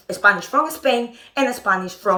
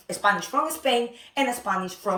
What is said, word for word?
a Spanish from Spain and a Spanish from